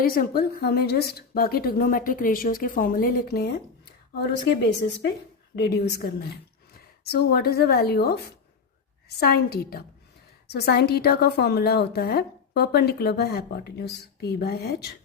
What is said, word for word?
Very simple, हमें just बाकी trigonometric ratios के फॉर्मूले लिखने हैं और उसके बेसिस पे रिड्यूस करना है. So what is the value of sine theta? So sine theta का फॉर्मूला होता है perpendicular by hypotenuse, P by H